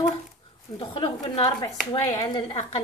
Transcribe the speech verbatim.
وندخلوه قلنا ربع سوايع على الاقل.